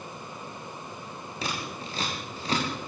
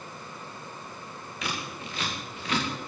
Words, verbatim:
(no speech)